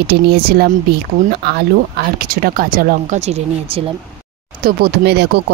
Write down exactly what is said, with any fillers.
কেটে নিয়েছিলাম বেগুন, আলু আর কিছুটা কাঁচা লঙ্কা চিড়ে নিয়েছিলাম। তো প্রথমে দেখো